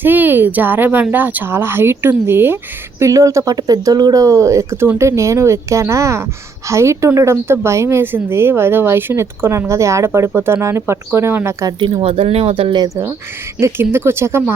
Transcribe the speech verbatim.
అయితే జారేబండ చాలా హైట్ ఉంది, పిల్లలతో పాటు పెద్దోళ్ళు కూడా ఎక్కుతూ ఉంటే నేను ఎక్కానా. హైట్ ఉండడంతో భయం వేసింది. ఏదో వయసుని ఎత్తుకున్నాను కదా, ఆడ పడిపోతానా అని పట్టుకునే ఉన్నా, కడ్డీని వదలనే వదలలేదు. ఇంకా కిందకు వచ్చాక